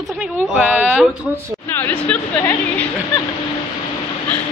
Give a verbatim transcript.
Ik kan toch niet roepen? Oh, zo trots op. Nou, dit speelt op de herrie.